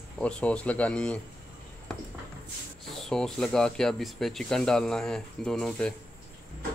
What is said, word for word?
और सॉस लगानी है। सॉस लगा के अब इस पे चिकन डालना है दोनों पे।